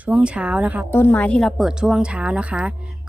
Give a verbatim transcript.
ช่วงเช้านะคะต้นไม้ที่เราเปิดช่วงเช้านะคะ